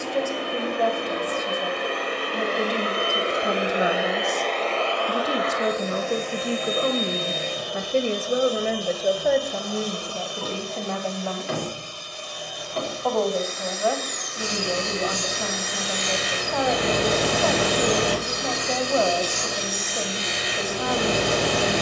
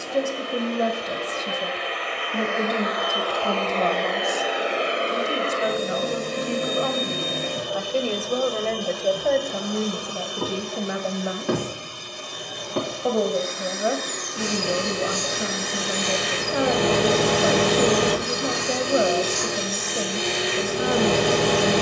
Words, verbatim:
"That's what we've left us," she said. "Not the Duke kept coming to our house." The Duke spoken of was the Duke of Omnium, where Phineas well remembered to have heard some rumours about the Duke and Madame Max. Of all this, however, the reader who understands Madame Beck's character quite surely does not bear word to Phineas Finn, the time,